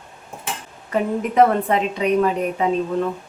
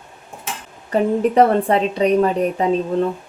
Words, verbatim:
ಖಂಡಿತ ಒಂದು ಸಾರಿ ಟ್ರೈ ಮಾಡಿ ಆಯಿತಾ ನೀವು.